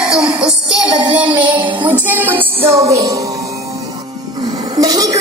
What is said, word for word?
तुम उसके बदले में मुझे कुछ दोगे? नहीं